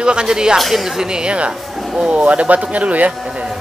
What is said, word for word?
juga kan jadi yakin di sini ya nggak? Oh, ada batuknya dulu ya.